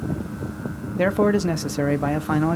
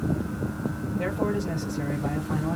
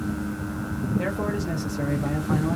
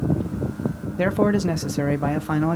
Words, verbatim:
Therefore, it is necessary by a final